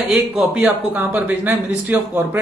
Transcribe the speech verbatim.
एक कॉपी आपको कहां पर भेजना है, मिनिस्ट्री ऑफ कॉर्पोरेट